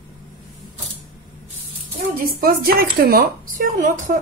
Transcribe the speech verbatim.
Et on dispose directement sur notre